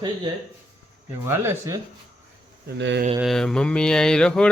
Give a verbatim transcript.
થઈ જાય એવું હાલે છે. અને મમ્મી અહીં રહોડા